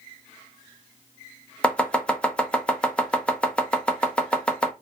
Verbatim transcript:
(no speech)